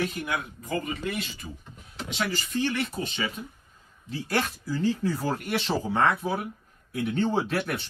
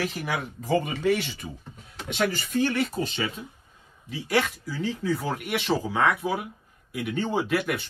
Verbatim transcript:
richting naar het, bijvoorbeeld het lezen toe. Het zijn dus vier lichtconcepten die echt uniek nu voor het eerst zo gemaakt worden in de nieuwe Detlef